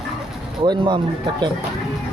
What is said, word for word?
Owen ma'am, kachat.